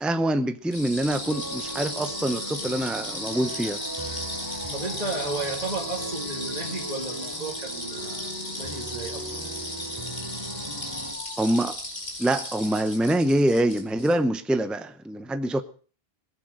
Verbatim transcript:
اهون بكتير من ان انا اكون مش عارف اصلا الخطه اللي انا موجود فيها. طب انت هو يعتبر قصه من المناهج ولا الموضوع كان ماشي ازاي اصلا؟ هم لا هم المناهج هي هي ما هي دي بقى المشكله بقى اللي محدش واخد